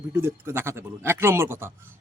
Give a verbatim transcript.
Video দেখতে দেখাতে বলুন। এক নম্বর কথা।